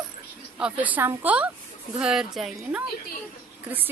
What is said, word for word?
और फिर शाम को घर जाएंगे ना।